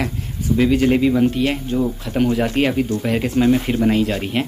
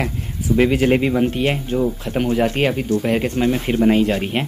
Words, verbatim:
सुबह भी जलेबी बनती है जो ख़त्म हो जाती है, अभी दोपहर के समय में फिर बनाई जा रही है।